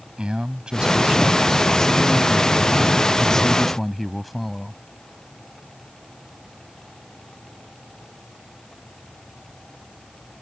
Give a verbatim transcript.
and just for checks, let's see which one he will follow.